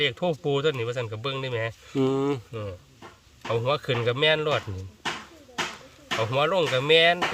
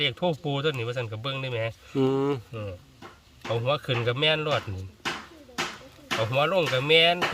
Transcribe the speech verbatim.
เรียกโทษปูต้นนี้ว่าสั่นกับเบิ้งได้ไหมอืมเอาหัวขึ้นกับแม่นรอดเอาหัวลงกับแม่น